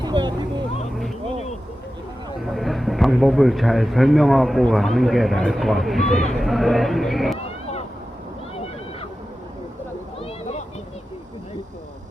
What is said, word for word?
방법을 잘 설명하고 하는 게 나을 것 같은데.